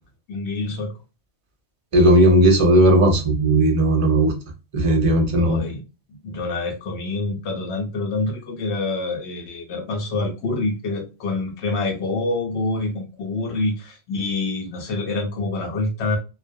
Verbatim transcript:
Unguil, sueco. He comido un guiso de garbanzo pues, y no, no me gusta. Definitivamente no. Hoy yo una vez comí un plato tan, pero tan rico que era eh, garbanzo al curry, que era con crema de coco y con curry, y no sé, eran como con arroz, y estaban